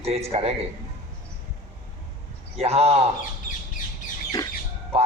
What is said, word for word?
तेज करेंगे। यहाँ